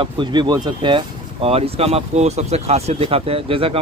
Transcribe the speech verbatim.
आप कुछ भी बोल सकते हैं। और इसका हम आपको सबसे खासियत दिखाते हैं। जैसा कि